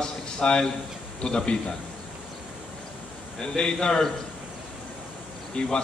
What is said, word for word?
was exiled to Dapitan. And later, he was